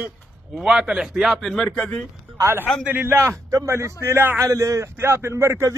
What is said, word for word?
قوات الاحتياط المركزي. الحمد لله تم الاستيلاء على الاحتياط المركزي.